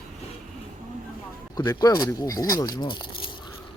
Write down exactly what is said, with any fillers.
그거 내 거야. 그리고 먹으려고 하지 마.